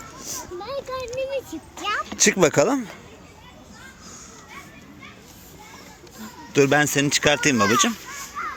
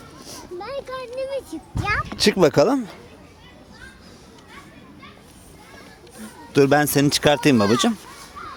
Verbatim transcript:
Ben kendime çıkacağım. Çık bakalım. Dur ben seni çıkartayım babacığım.